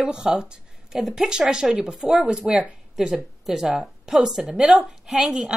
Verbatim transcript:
Okay, the picture I showed you before was where there's a there's a post in the middle hanging on